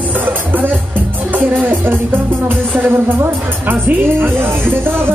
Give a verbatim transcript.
A ver, ¿quiere el micrófono prestarle, por favor? ¿Ah, sí? Y, de todo